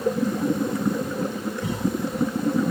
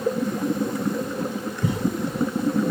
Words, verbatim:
(no speech)